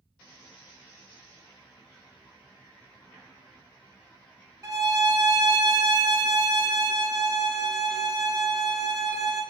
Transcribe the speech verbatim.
(no speech)